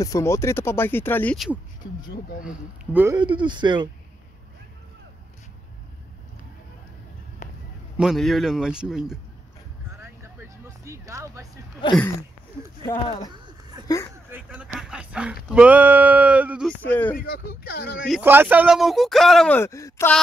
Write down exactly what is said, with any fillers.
Foi mó treta pra bike entrar ali, tio. Mano do céu. Mano, ele olhando lá em cima ainda. Cara, ainda perdi meu cigarro, vai ser... Cara... Tentando catar essa... Mano do céu. E quase saiu na mão com o cara, mano. Tá...